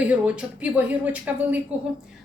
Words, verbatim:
огірочок, пів огірочка великого,